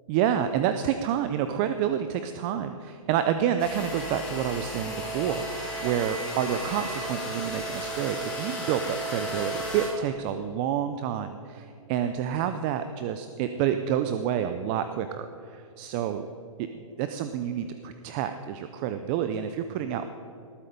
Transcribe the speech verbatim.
Yeah, and that's take time. You know, credibility takes time. And I, again, that kind of goes back to what I was saying before, where are there consequences when you make a mistake? If you've built that credibility, it takes a long time. And to have that just, it, but it goes away a lot quicker. So it, that's something you need to protect is your credibility. And if you're putting out